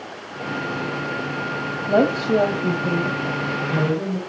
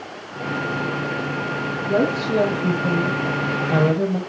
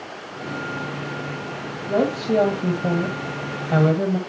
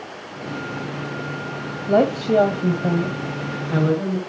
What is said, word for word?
Let's chill and think a little more.